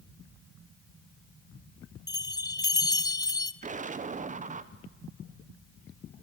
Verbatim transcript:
(no speech)